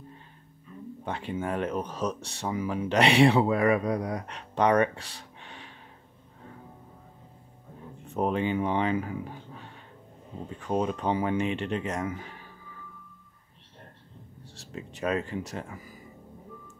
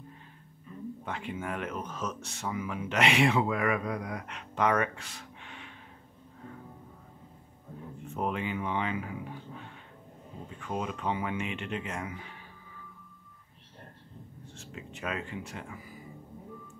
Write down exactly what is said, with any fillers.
back in their little huts on Monday or wherever, their barracks, falling in line, and will be called upon when needed again. It's just a big joke, isn't it?